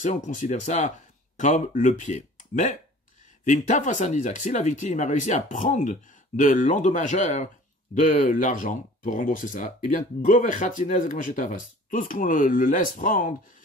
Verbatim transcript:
on considère ça comme le pied. Mais, si la victime a réussi à prendre de l'endommageur de l'argent pour rembourser ça, eh bien, tout ce qu'on le, le laisse prendre,